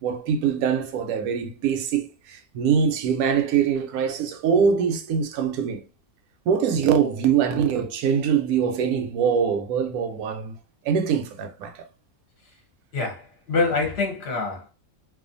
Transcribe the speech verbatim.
what people done for their very basic needs, humanitarian crisis, all these things come to me. What is your view? I mean, your general view of any war, World War One, anything for that matter. Yeah. Well, I think uh,